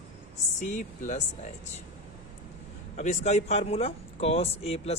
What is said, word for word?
C plus H. अब इसका भी फार्मूला कॉस ए प्लस